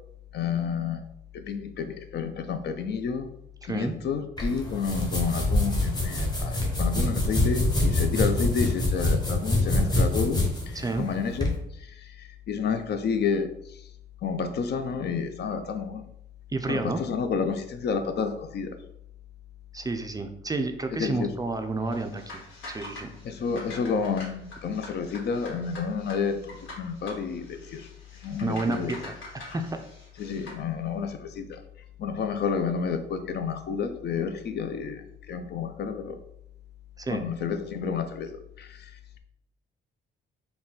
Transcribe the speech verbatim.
uh, pepin, pepi, perdón, pepinillo, pimientos sí. y con, con atún, eh, con atún en aceite, y se tira el aceite y se echa el atún, se mezcla todo sí. con mayonesa, y es una mezcla así que como pastosa, ¿no? Y está, está muy bueno. Y frío, ¿no? Pastosa, ¿no? Con la consistencia de las patatas cocidas. Sí, sí, sí. Sí, creo que hicimos sí, alguna variante aquí. Sí, sí. Eso, eso con, con una cervecita, me tomaron ayer un par y delicioso. Una buena pizza. Sí, sí, una buena cervecita. Bueno, fue mejor lo que me tomé después, que era una Judas de Bélgica, que era un poco más cara, pero sí. Bueno, una cerveza siempre es una cerveza.